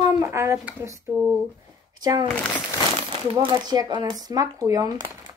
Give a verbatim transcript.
ale po prostu chciałam spróbować, jak one smakują.